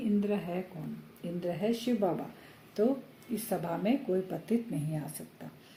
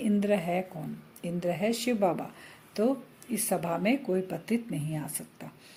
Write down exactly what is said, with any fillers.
इंद्र है कौन? इंद्र है शिव बाबा। तो इस सभा में कोई पतित नहीं आ सकता।